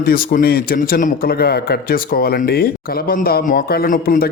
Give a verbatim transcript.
తీసుకుని చిన్న చిన్న ముక్కలుగా కట్ చేసుకోవాలండి. కలబంద మోకాళ్ళ నొప్పులను